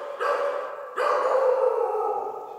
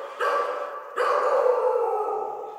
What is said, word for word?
(no speech)